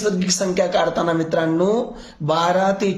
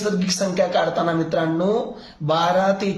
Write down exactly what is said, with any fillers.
नैसर्गिक संख्या काढताना मित्रांनो बारा ते